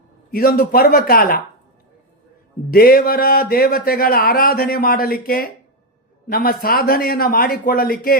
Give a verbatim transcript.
ಇದೊಂದು ಪರ್ವಕಾಲ. ದೇವರ ದೇವತೆಗಳ ಆರಾಧನೆ ಮಾಡಲಿಕ್ಕೆ, ನಮ್ಮ ಸಾಧನೆಯನ್ನು ಮಾಡಿಕೊಳ್ಳಲಿಕ್ಕೆ